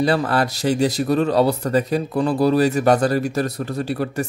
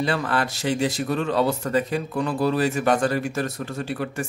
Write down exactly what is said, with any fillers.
নিলাম। আর সেই দেশি গরুর অবস্থা দেখেন, কোনো গরু এই যে বাজারের ভিতরে ছুটোছুটি করতেছে।